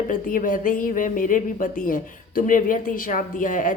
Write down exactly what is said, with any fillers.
प्रति है वैसे ही वह मेरे भी पति हैं। तुमने व्यर्थ ही श्राप दिया है।